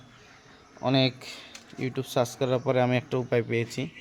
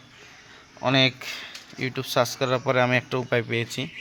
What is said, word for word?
অনেক YouTube search করার পরে আমি একটা উপায় পেয়েছি।